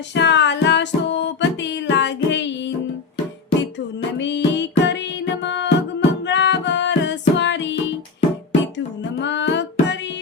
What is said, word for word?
शाला सोबतीला घेईन, तिथून मी करीन मग मंगळावर स्वारी, तिथून मग